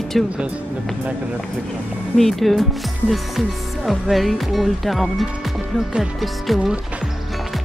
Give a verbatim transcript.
too. Just looking like a replica. Me too. This is a very old town. Look at the store.